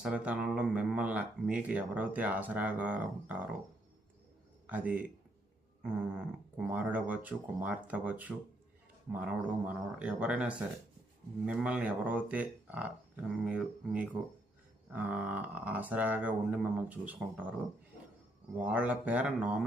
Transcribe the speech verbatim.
ముసలితనంలో మిమ్మల్ని మీకు ఎవరైతే ఆసరాగా ఉంటారో అది కుమారుడు అవ్వచ్చు, కుమార్తె అవ్వచ్చు, మనవడు మనవడు ఎవరైనా సరే మిమ్మల్ని ఎవరైతే మీరు మీకు ఆసరాగా ఉండి మిమ్మల్ని చూసుకుంటారో వాళ్ళ పేర నామినేట్